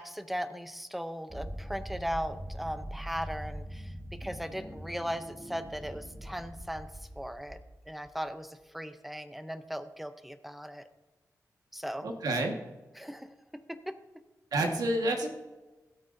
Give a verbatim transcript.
accidentally stole a printed out um, pattern because I didn't realize it said that it was ten cents for it, and I thought it was a free thing and then felt guilty about it. So, Okay. That's a that's a